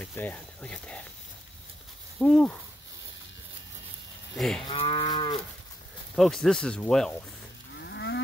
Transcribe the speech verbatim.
Right there. Look at that. Woo. Man. Folks, this is wealth.